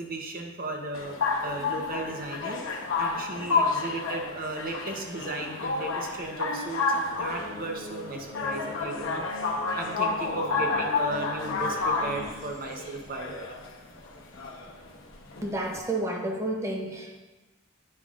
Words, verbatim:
exhibition for uh, uh, local designers, and she exhibited uh, latest design and latest trends of suits that were so mesmerizing. Like, you know, I'm thinking of getting a new dress prepared for myself by her. That's the wonderful thing.